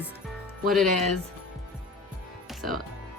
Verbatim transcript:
what it is. So